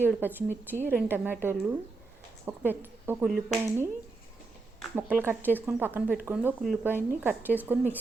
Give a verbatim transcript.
ఏడు పచ్చిమిర్చి, రెండు టమాటోలు, ఒక ఒక ఉల్లిపాయని ముక్కలు కట్ చేసుకొని పక్కన పెట్టుకోండి. ఒక ఉల్లిపాయని కట్ చేసుకొని మిక్సీ